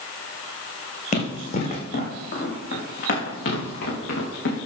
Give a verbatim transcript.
(no speech)